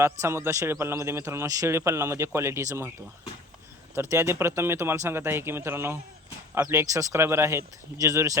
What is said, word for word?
आजचा मुद्दा शेळीपालनामध्ये मित्रांनो, शेळीपालनामध्ये क्वालिटीचं महत्त्व. तर त्याआधी प्रथम मी तुम्हाला सांगत आहे की मित्रांनो, आपले एक सबस्क्रायबर आहेत जेजुरी